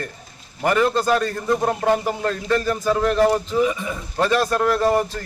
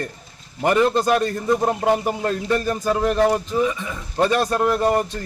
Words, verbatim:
మరొకసారి హిందూపురం ప్రాంతంలో intelligence survey కావచ్చు, ప్రజా సర్వే కావచ్చు,